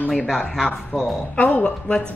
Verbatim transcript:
only about half full. Oh, let's